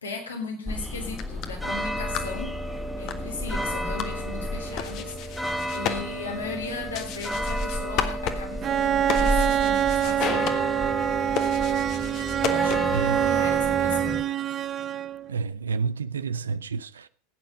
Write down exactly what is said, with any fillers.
peca muito nesse quesito da comunicação entre si, eles são realmente muito fechados. E a maioria das vezes a pessoa acaba É, é muito interessante isso.